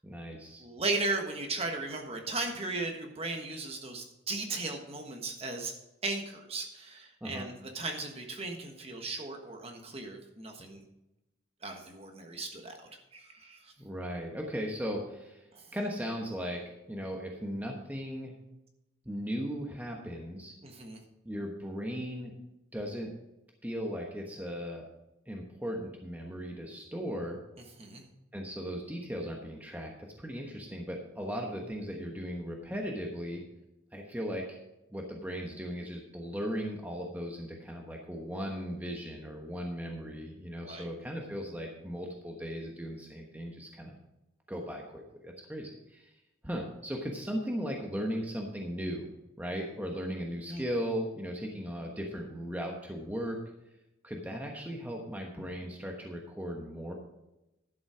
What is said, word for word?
Nice. Later, when you try to remember a time period, your brain uses those detailed moments as anchors, Uh-huh. and the times in between can feel short or unclear if nothing out of the ordinary stood out. Right. Okay. So kind of sounds like, you know, if nothing new happens, hmm your brain doesn't feel like it's a important memory to store, hmm and so those details aren't being tracked. That's pretty interesting, but a lot of the things that you're doing repetitively, I feel like what the brain's doing is just blurring all of those into kind of like one vision or one memory, you know? So Right. it kind of feels like multiple days of doing the same thing just kind of go by quickly. That's crazy. Huh. So could something like learning something new, right? Or learning a new skill, you know, taking a different route to work, could that actually help my brain start to record more?